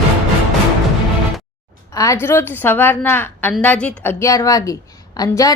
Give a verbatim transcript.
આજરોજ સવારના અંદાજિત અગિયાર વાગે અંજાર